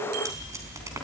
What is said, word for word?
(no speech)